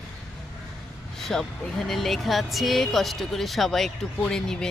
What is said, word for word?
সব এখানে লেখা আছে, কষ্ট করে সবাই একটু পড়ে নিবে।